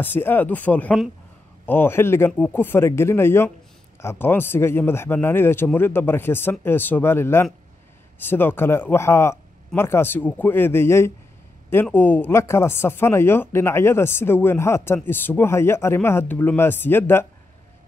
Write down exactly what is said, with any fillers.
si aad u foolxun oo xilligan uu ku faragelinayo aqoonsiga iyo madaxbannaanida jamhuuriyadda barakeysan ee Soomaaliland sidoo kale waxa markaasi uu ku eedeeyay in uu la kala safanayo dhinacyada sida weyn haatan isugu haya arrimaha diblomaasiyadda